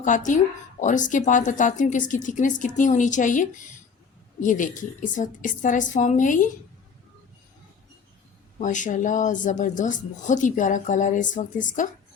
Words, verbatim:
पकाती हूँ और उसके बाद बताती हूँ कि इसकी थिकनेस कितनी होनी चाहिए। ये देखिए इस वक्त इस तरह इस फॉर्म में है ये। माशाल्लाह ज़बरदस्त, बहुत ही प्यारा कलर है इस वक्त इसका।